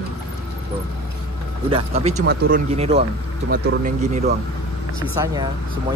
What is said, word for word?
Tuh. Udah, tapi cuma turun gini doang. Cuma turun yang gini doang. Sisanya semuanya